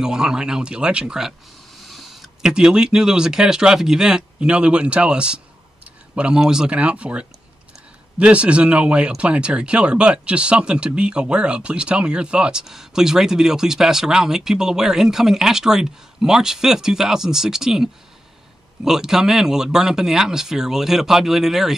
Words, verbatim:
going on right now with the election crap. If the elite knew there was a catastrophic event, you know they wouldn't tell us. But I'm always looking out for it. This is in no way a planetary killer, but just something to be aware of. Please tell me your thoughts. Please rate the video. Please pass it around. Make people aware. Incoming asteroid March fifth, two thousand sixteen. Will it come in? Will it burn up in the atmosphere? Will it hit a populated area?